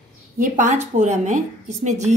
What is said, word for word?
ये पांच पोरम है, इसमें जी